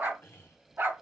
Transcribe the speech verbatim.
(no speech)